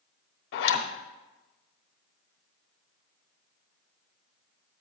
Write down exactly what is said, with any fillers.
(no speech)